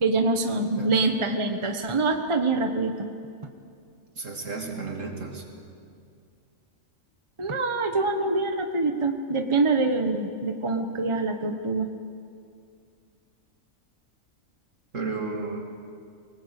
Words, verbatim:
que ya no son lentas, lentas, son no, hasta bien rapidito. O sea, se hacen a las lentas. No, yo ando bien rapidito, depende de, de cómo crías la tortuga. Pero